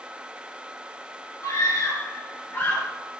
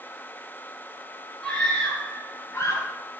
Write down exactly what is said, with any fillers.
(no speech)